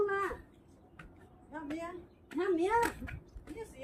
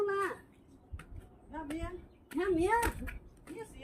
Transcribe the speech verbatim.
Nè. Nha mía. Nha mía.